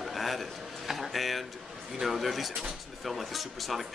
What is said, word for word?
added. Uh-huh. And, you know, there are these elements in the film, like the supersonic